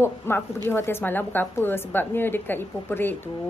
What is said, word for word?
Mak aku pergi hotel semalam bukan apa. Sebabnya dekat Ipoh Perik tu